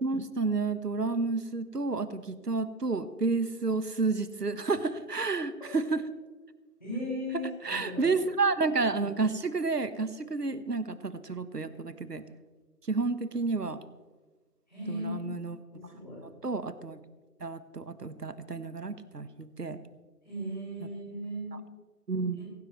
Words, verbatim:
ましたね。ドラムスと、あとギターとベースを数日。ベースはなんかあの合宿で合宿でなんかただちょろっとやっただけで、基本的にはドラムのバンドと、あとはギターと、あと歌歌いながらギター弾いてやってた。うん。